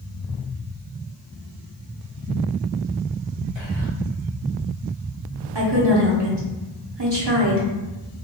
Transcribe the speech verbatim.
I could not help it. I tried.